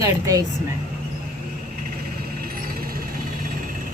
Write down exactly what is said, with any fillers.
करते हैं इसमें।